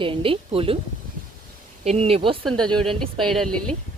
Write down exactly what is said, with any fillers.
చేయండి పూలు ఎన్ని పోస్తుందో చూడండి స్పైడర్ లిల్లీ.